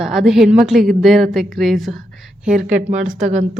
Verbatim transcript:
ಅದು ಹೆಣ್ಮಕ್ಳಿಗೆ ಇದ್ದೇ ಇರುತ್ತೆ ಕ್ರೇಜ್ ಹೇರ್ ಕಟ್ ಮಾಡಿಸ್ದಾಗಂತೂ